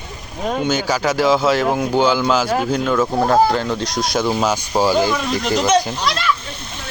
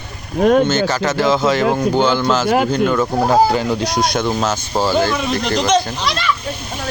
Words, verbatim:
কুমে কাটা দেওয়া হয় এবং বোয়াল মাছ বিভিন্ন রকমের আত্রাই নদীর সুস্বাদু মাছ পাওয়া যায়, দেখতে পাচ্ছেন।